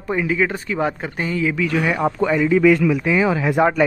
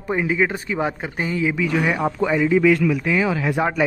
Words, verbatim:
indicators की बात करते हैं, ये भी जो है आपको एलईडी बेस्ड मिलते हैं और हैजार्ड